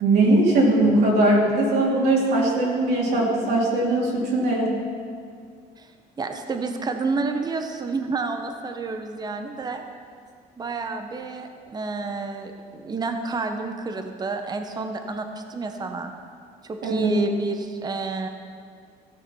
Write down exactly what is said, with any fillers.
Ne yaşadın bu kadar? Bir de sana bunları saçlarının mı yaşattı? Saçlarının suçu ne? Ya işte biz kadınları biliyorsun ya ona sarıyoruz yani de bayağı bir e, inan kalbim kırıldı. En son da anlatmıştım ya sana. Çok iyi Evet. bir e,